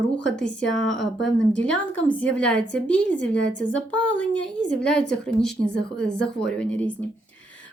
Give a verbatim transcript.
рухатися певним ділянкам, з'являється біль, з'являється запалення і з'являються хронічні захворювання різні.